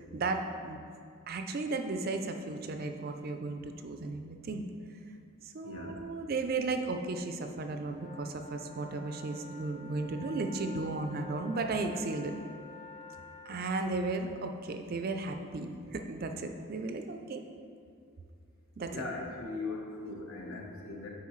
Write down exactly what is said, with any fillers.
That actually that decides our future, right? What we are going to choose and everything. Yeah. So they were like, okay, she suffered a lot because of us. Whatever she's do- going to do, let she do on her own. But I excelled it, and they were okay. They were happy. That's it. They were like, okay, that's Yeah, it. actually, what you, I, I'm saying that